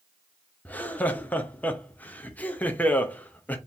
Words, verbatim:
Ja.